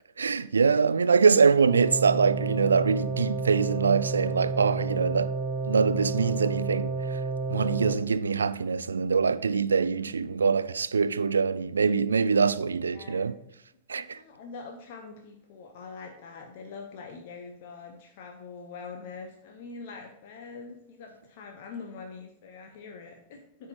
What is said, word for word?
Yeah, I mean, I guess everyone hits that like, you know, that really deep phase in life saying like, oh, you know, that none of this means anything. Money doesn't give me happiness, and then they'll like delete their YouTube and go on like a spiritual journey. Maybe maybe that's what he did, you know? Yeah, a lot of travel people are like that. They love like yoga, travel, wellness. I mean, like, where's you got the time and the money, so I hear it.